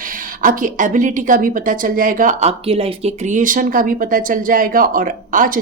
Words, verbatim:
आपकी एबिलिटी का भी पता चल जाएगा, आपकी लाइफ के क्रिएशन का भी पता चल जाएगा और आज